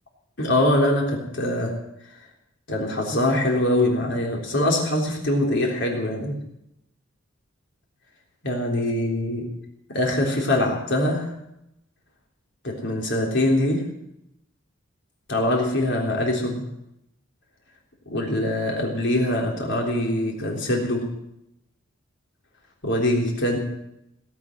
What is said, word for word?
اه لا لا، كانت كان حظها حلو أوي معايا، بس أنا أصلا حظي في تيم غير حلو يعني. يعني آخر فيفا لعبتها كانت من سنتين دي، طلع لي فيها أليسون، واللي قبليها طلع لي كانسيلو. ودي كان